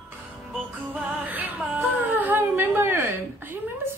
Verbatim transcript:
I remember, I remember